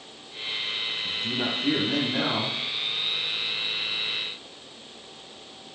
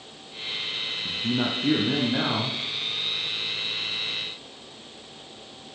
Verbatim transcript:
Do not fear men now.